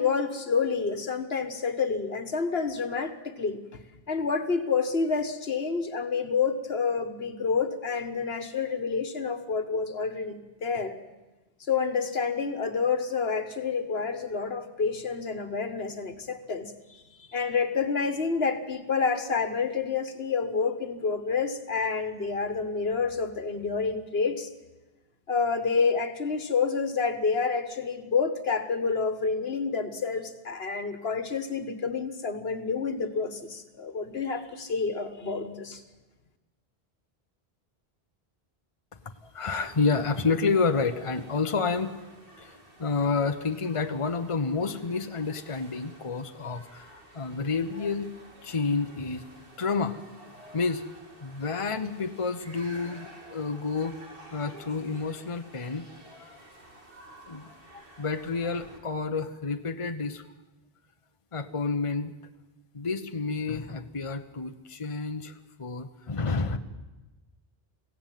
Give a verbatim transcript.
evolve slowly, sometimes subtly, and sometimes dramatically. And what we perceive as change uh, may both uh, be growth and the natural revelation of what was already there. So, understanding others uh, actually requires a lot of patience and awareness and acceptance. And recognizing that people are simultaneously a work in progress and they are the mirrors of the enduring traits, uh, they actually shows us that they are actually both capable of revealing themselves and consciously becoming someone new in the process. Uh, what do you have to say uh, about this? Yeah, absolutely, you are right. And also, I am uh, thinking that one of the most misunderstanding cause of uh, behavioral change is trauma. Means when people do uh, go uh, through emotional pain, betrayal, or repeated disappointment, this may appear to change for